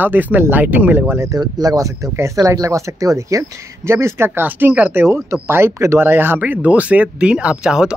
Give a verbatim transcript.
आप इसमें लाइटिंग भी लगवा लेते हो लगवा सकते हो। कैसे लाइट लगवा सकते हो, देखिए जब इसका कास्टिंग करते हो तो पाइप के द्वारा यहाँ पे दो से तीन आप चाहो तो